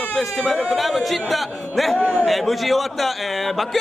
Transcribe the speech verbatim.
フェスティバルクラブチッタね、えー、無事終わった、えー、バック